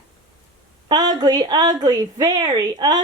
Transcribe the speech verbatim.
Ugly, ugly, very ugly.